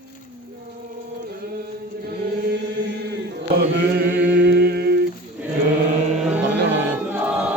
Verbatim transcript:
Amen.